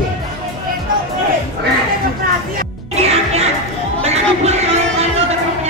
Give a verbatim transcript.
Demokrasi.